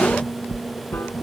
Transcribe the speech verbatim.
(no speech)